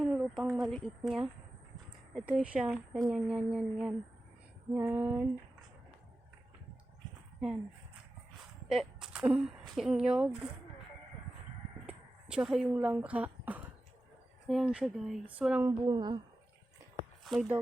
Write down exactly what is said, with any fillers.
Ang lupang maliit niya. Ito siya. Ganyan, yan, yan, yan. Yan. Yan. Eh, um, yung nyog. Tsaka yung langka. Ayan siya guys. Walang bunga. May daw